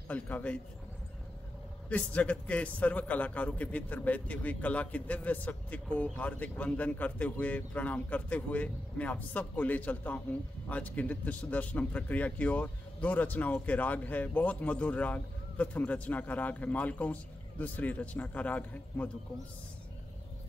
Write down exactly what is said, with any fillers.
अलका वैद। इस जगत के सर्व कलाकारों के भीतर बहती हुई कला की दिव्य शक्ति को हार्दिक वंदन करते हुए, प्रणाम करते हुए मैं आप सबको ले चलता हूँ आज की नृत्य सुदर्शनम प्रक्रिया की ओर। दो रचनाओं के राग है, बहुत मधुर राग। प्रथम रचना का राग है मालकोंस, दूसरी रचना का राग है मधुकोंस।